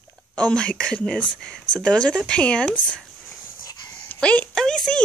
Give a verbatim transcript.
Oh my goodness. So those are the pans. Wait, let me see.